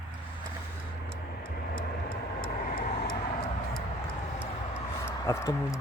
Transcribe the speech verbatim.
Автомобіль